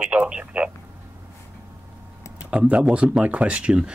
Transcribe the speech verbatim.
we don't accept. Um, that wasn't my question.